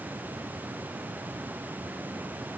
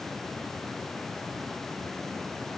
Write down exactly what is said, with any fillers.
(no speech)